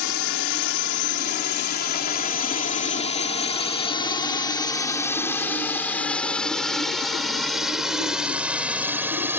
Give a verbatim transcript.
(no speech)